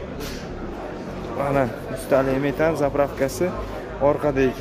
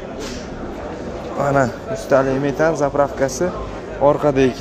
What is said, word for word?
Mana ustalik metan zapravkasi orqada ekan.